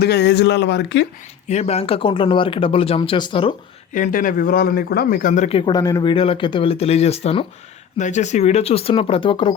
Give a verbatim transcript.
కొద్దిగా ఏ జిల్లాల వారికి ఏ బ్యాంక్ అకౌంట్లో ఉన్న వారికి డబ్బులు జమ చేస్తారు ఏంటనే వివరాలని కూడా మీకు అందరికీ కూడా నేను వీడియోలోకి అయితే వెళ్ళి తెలియజేస్తాను. దయచేసి ఈ వీడియో చూస్తున్న ప్రతి ఒక్కరు